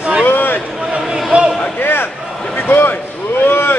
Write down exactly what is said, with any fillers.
Good. Again. Keep it going. Good.